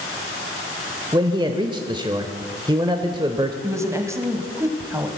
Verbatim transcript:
When he had reached the shore, he went up into a birch. He was an excellent whip, however.